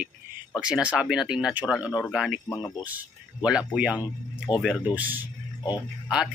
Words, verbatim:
Pag sinasabi nating natural and organic mga boss, wala po yung overdose. O, at